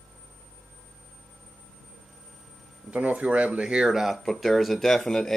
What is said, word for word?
I don't know if you were able to hear that, but there's a definite